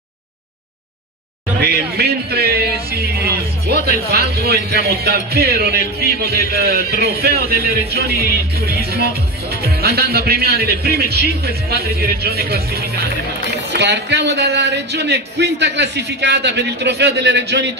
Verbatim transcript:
E mentre si svuota il palco entriamo davvero nel vivo del trofeo delle regioni turismo, andando a premiare le prime cinque squadre di regione classificate. Partiamo dalla regione quinta classificata per il trofeo delle regioni